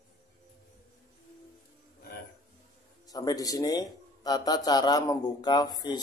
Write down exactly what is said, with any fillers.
Nah, sampai di sini tata cara membuka